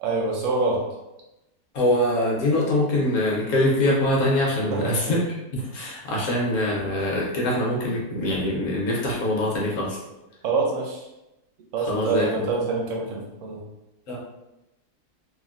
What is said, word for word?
ايوه بس هو غلط. هو دي نقطة ممكن نتكلم فيها مرة تانية عشان عشان آه، كده احنا ممكن يعني نفتح في موضوع تاني خالص. خلاص ماشي. خلاص خلاص زي نت- الفل. نتقابل تاني نكمل الفيلم ده.